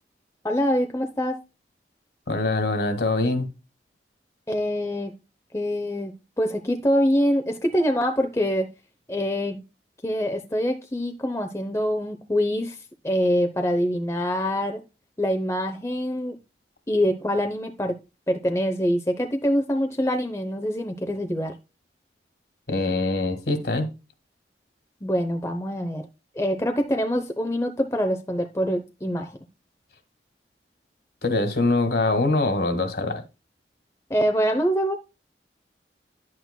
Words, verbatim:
Hola David, ¿cómo estás? Hola, Lorena, ¿todo bien? Eh, que, pues aquí todo bien. Es que te llamaba porque eh, que estoy aquí como haciendo un quiz eh, para adivinar la imagen y de cuál anime par- pertenece. Y sé que a ti te gusta mucho el anime, no sé si me quieres ayudar. Eh, sí, está bien. Bueno, vamos a ver. Eh, creo que tenemos un minuto para responder por imagen. ¿Pero es uno cada uno o los dos a la vez? Eh, ¿podemos hacerlo?